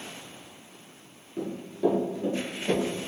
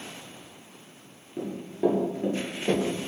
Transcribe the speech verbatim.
(no speech)